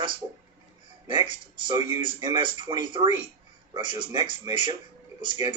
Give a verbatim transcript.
successful. Next, Soyuz M S twenty-three, Russia's next mission. It was scheduled